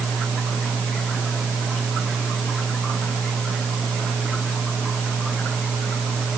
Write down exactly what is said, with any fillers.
(no speech)